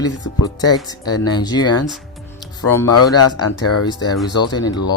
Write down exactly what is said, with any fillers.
to protect uh, Nigerians from marauders and terrorists, uh, resulting in the loss